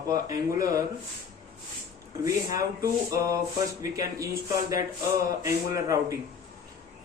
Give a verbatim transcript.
for Angular, we have to uh, first we can install that uh, Angular routing.